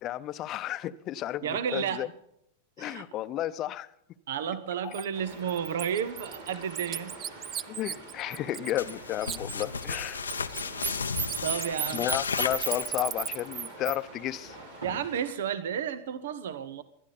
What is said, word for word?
يا عم صح. مش عارف يا راجل جبتها ازاي. لا. والله صح. على الطلاق كل اللي اسمه ابراهيم قد الدنيا. جامد يا عم والله. طب يا عم. لا خلاص، سؤال صعب عشان تعرف تجس. يا عم ايه السؤال ده؟ ايه انت بتهزر والله.